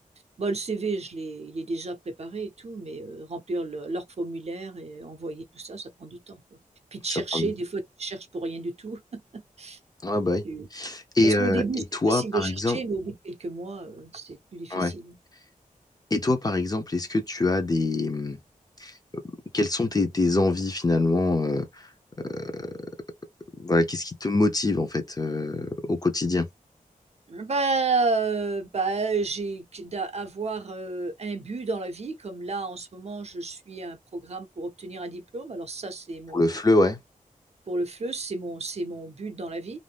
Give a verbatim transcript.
Bah, le CV, je l'ai il est déjà préparé et tout, mais heu, remplir le leur formulaire et envoyer tout ça, ça prend du temps, quoi. Puis de Ça prend chercher, des fois, tu cherches pour rien du tout. Ah bah, oui Tu et parce qu'au heu début, et c'est toi, facile de par exemple chercher, mais au bout de quelques mois, heu, c'est plus Ouais. difficile. Et toi, par exemple, est-ce que tu as des, mmh, heu, quelles sont tes tes envies finalement, heu heu, voilà, qu'est-ce qui te motive en fait, heu, au quotidien? Bah, heu, bah, j'ai que d'a avoir, heu, un but dans la vie, comme là, en ce moment, je suis un programme pour obtenir un diplôme. Alors ça, c'est Pour le mon F L E, ouais. pour le F L E, c'est mon c'est mon but dans la vie.